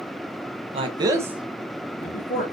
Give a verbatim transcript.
Like this?